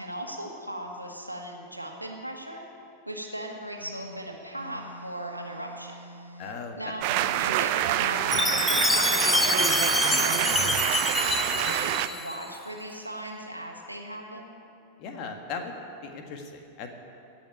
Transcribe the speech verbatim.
can also cause a sudden jump in pressure, which then breaks open a path for an eruption. Oh, Now, volcanoes often show signs like this early, so should you watch for these signs as they happen? yeah, that would be interesting. I'd